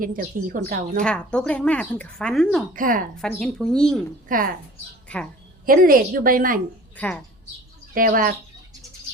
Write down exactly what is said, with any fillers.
เห็นเจ้าที่คนเก่าเนาะค่ะตกแรงมากเพิ่นก็ฝันเนาะค่ะฝันเห็นผู้หญิงค่ะค่ะเห็นเลขอยู่ใบไม้ค่ะแต่ว่า